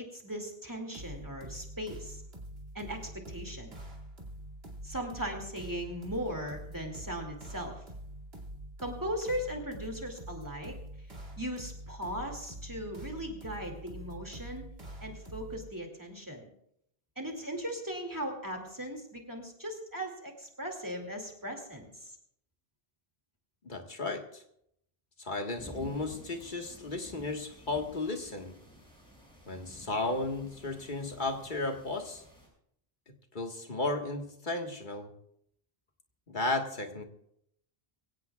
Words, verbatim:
It's this tension or space and expectation, sometimes saying more than sound itself. Composers and producers alike use pause to really guide the emotion and focus the attention. And it's interesting how absence becomes just as expressive as presence. That's right. Silence almost teaches listeners how to listen. When sound returns after a pause, it feels more intentional. That technique